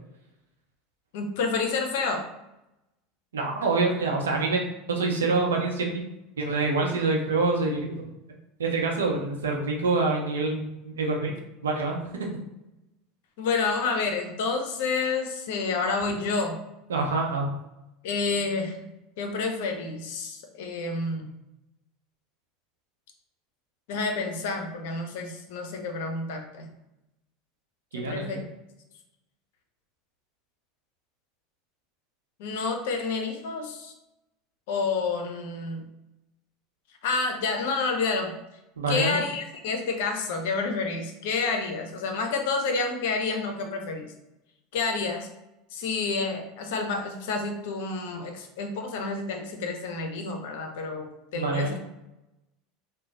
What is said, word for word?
¿Preferís ser feo? No, obvio, ya, o sea, a mí me, no soy cero apariencia física, y me da igual si soy feo o soy lindo. En este caso, ser rico a nivel económico, vale, va. Bueno, vamos a ver, entonces, eh, ahora voy yo. Ajá, ajá. Eh, ¿qué preferís? Em, déjame pensar, porque no sé, no sé qué preguntarte. ¿Qué Ya, ya. preferís? ¿No tener hijos o... n- Ah, ya, no, no, olvídalo. ¿Qué Vale. harías en este caso? ¿Qué preferís? ¿Qué harías? O sea, más que todo sería un qué harías, no qué preferís. ¿Qué harías si, eh, salva- o sea, si tu mm, ex- esposa, no sé si, te- si quieres tener hijos, ¿verdad? Pero te lo voy a Vale. hacer.